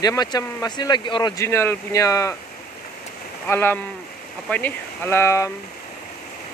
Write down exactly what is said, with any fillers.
Dia macam masih lagi original punya alam apa ini? Alam